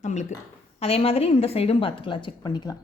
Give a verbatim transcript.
நம்மளுக்கு. அதே மாதிரி இந்த சைடும் பார்த்துக்கலாம், செக் பண்ணிக்கலாம்.